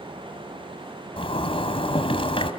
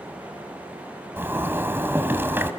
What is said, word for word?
(no speech)